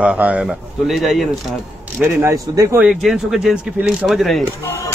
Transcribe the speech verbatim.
हाँ है ना, तो ले जाइए ना साहब, वेरी नाइस। तो देखो एक जेंट्स होकर जेंट्स की फीलिंग समझ रहे हैं।